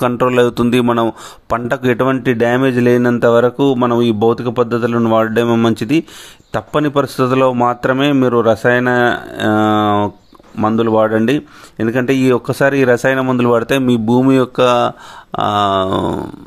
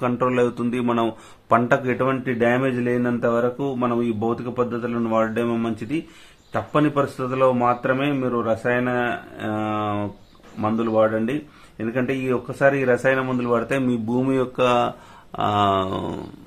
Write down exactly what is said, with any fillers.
Control అవుతుంది. మనం పంటకు ఎటువంటి డ్యామేజ్ లేనంత వరకు మనం ఈ భౌతిక పద్ధతులను వాడడమే మంచిది. తప్పని పరిస్థితుల్లో మాత్రమే మీరు రసాయన మందులు వాడండి. ఎందుకంటే ఈ ఒక్కసారి ఈ రసాయన మందులు వాడితే మీ భూమి యొక్క